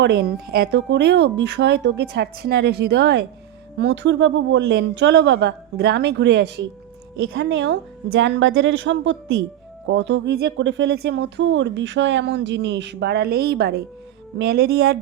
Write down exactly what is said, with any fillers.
করেন, এত করেও বিষয় তোকে ছাড়ছে না রে হৃদয়। মথুরবাবু বললেন, চলো বাবা গ্রামে ঘুরে আসি, এখানেও যানবাজারের সম্পত্তি। কত কী যে করে ফেলেছে মথুর, বিষয় এমন জিনিস বাড়ালেই বাড়ে। ম্যালেরিয়ার